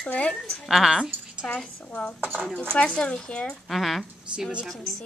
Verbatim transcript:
clicked. Uh huh. Press. Well, you press over here. Uh huh. See what's happening.